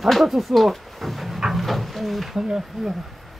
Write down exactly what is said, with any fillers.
잘 다쳤어. 아유, 다리야, 올라가.